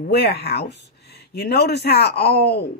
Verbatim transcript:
warehouse. You notice how all